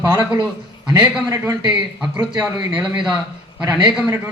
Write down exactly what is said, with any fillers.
పాలకులు అనేకమైనటువంటి అకృత్యాలు ఈ నేల మీద మరి అనేకమైనటువంటి